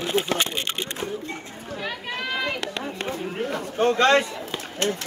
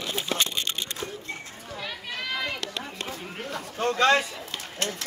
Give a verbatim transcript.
Go guys.